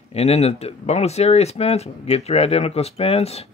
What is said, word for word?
And in the bonus area spins, we'll get three identical spins.